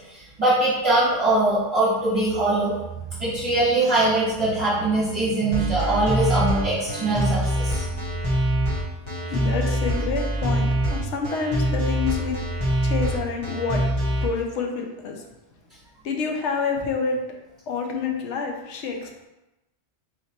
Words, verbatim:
but it turned uh, out to be hollow. It really highlights that happiness isn't uh, always about external success. That's a great point. Sometimes the things we chase aren't what truly fulfill us. Did you have a favorite alternate life she